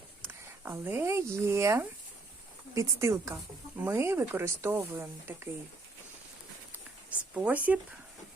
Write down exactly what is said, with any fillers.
Але є підстилка. Ми використовуємо такий спосіб